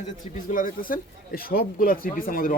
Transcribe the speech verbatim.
যে থ্রি পিসগুলো দেখতেছেন এই সবগুলা থ্রি পিস আমাদের